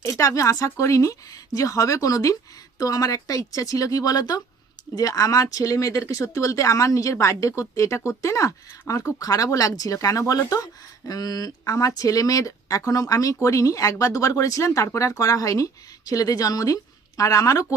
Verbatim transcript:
এটা আমি আশা করিনি যে হবে কোনো দিন। তো আমার একটা ইচ্ছা ছিল কি বলো তো, যে আমার ছেলে মেয়েদেরকে সত্যি বলতে আমার নিজের বার্থডে করতে এটা করতে না আমার খুব খারাপও লাগছিল। কেন বলো তো, আমার ছেলে মেয়ের এখনও আমি করিনি, একবার দুবার করেছিলাম, তারপর আর করা হয়নি ছেলেদের জন্মদিন। আর আমারও